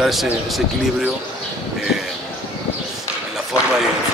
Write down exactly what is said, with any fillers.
Ese, ese equilibrio eh, en la forma y en el